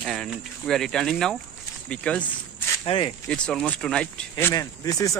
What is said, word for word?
and we are returning now because hey, it's almost tonight. Hey man, this is